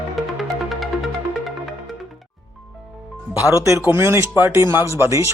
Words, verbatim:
ভারতের communist party মার্ক্সবাদী